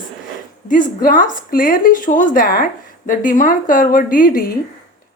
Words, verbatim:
This graph clearly shows that the demand curve D D